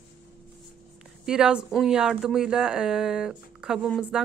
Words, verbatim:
Biraz un yardımıyla e, kabımızdan